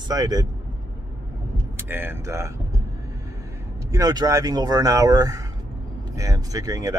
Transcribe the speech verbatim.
excited. And, uh, you know, driving over an hour and figuring it